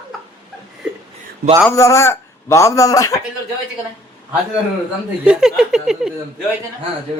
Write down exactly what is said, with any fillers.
बाप दादा बाप दादा हॉटेलवर जेवायचे का नाही? हॉटेलवर जमते जेवायचे ना.